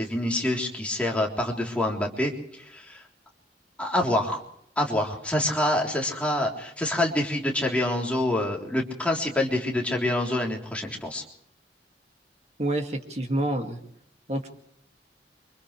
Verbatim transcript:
Vinicius qui sert par deux fois Mbappé. À voir, à voir. Ça sera, ça sera, ça sera le défi de Xabi Alonso, euh, le principal défi de Xabi Alonso l'année prochaine, je pense. Ouais, effectivement. En tout